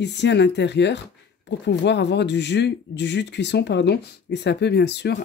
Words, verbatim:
ici à l'intérieur pour pouvoir avoir du jus, du jus de cuisson, pardon. Et ça peut bien sûr